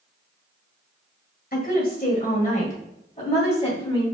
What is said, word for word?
I could have stayed all night, but mother sent for me